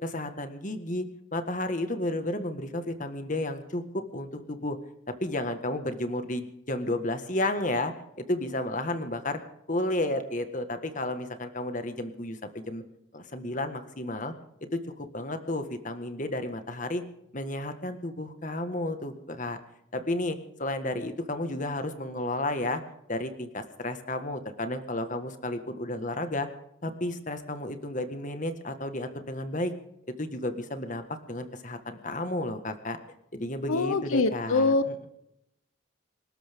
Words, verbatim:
kesehatan gigi, matahari itu benar-benar memberikan vitamin D yang cukup untuk tubuh. Tapi jangan kamu berjemur di jam dua belas siang ya, itu bisa malahan membakar kulit gitu. Tapi kalau misalkan kamu dari jam tujuh sampai jam, eee, sembilan maksimal, itu cukup banget tuh vitamin D dari matahari menyehatkan tubuh kamu tuh, Kak. Tapi nih, selain dari itu kamu juga harus mengelola ya, dari tingkat stres kamu. Terkadang kalau kamu sekalipun udah olahraga, tapi stres kamu itu nggak di-manage atau diatur dengan baik, itu juga bisa berdampak dengan kesehatan kamu loh Kakak. Jadinya Oh begitu deh gitu. Kak, mhm.